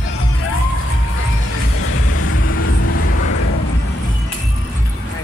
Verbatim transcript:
(no speech)